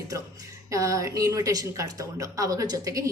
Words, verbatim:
ಇದ್ರು invitation card ತೊಗೊಂಡು. ಆವಾಗ ಜೊತೆಗೆ